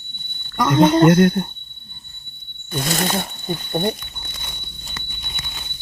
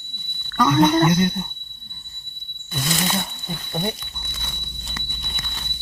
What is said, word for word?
อ๋อเดี๋ยวเดี๋ยวเดี๋ยวเดี๋ยวเดี๋ยวตรงนี้